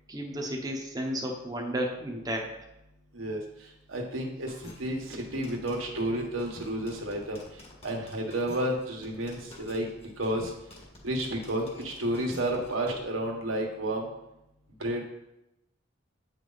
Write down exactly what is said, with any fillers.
keep the city's sense of wonder intact. Yes, I think a city, city without storytells loses rhythm, and Hyderabad remains like because rich because its stories are passed around like warm bread